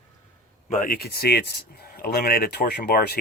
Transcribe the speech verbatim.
But you can see it's eliminated torsion bars here.